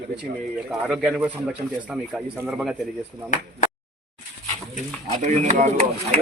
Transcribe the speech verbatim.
మీ యొక్క ఆరోగ్యాన్ని కూడా సంరక్షణ చేస్తాం ఈ సందర్భంగా తెలియజేస్తున్నాము.